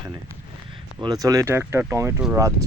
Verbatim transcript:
এখানে বলা চলে এটা একটা টমেটোর রাজ্য।